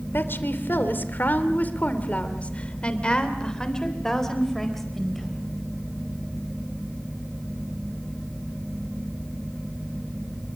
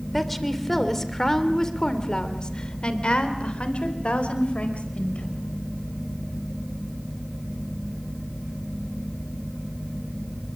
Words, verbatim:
Fetch me Phyllis crowned with cornflowers, and add a hundred thousand francs income.